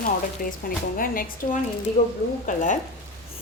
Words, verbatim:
Order place பண்ணிக்கோங்க. Next one indigo blue colour